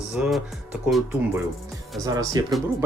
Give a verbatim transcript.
з такою тумбою. Зараз я приберу.